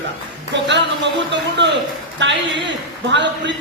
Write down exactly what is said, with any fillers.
ಕೊಕ್ಕರನ್ನು ಮಗು ತಗೊಂಡು ತಾಯಿ ಬಹಳ ಪ್ರೀತಿ